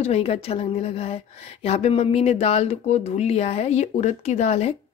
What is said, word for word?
कुछ वहीं का अच्छा लगने लगा है। यहाँ पे मम्मी ने दाल को धुल लिया है, ये उड़द की दाल है,